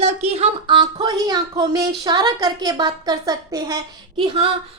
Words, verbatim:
मतलब कि हम आंखों ही आंखों में इशारा करके बात कर सकते हैं कि हाँ